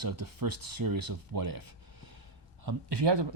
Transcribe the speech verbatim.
So the first series of what if. Um, if you have to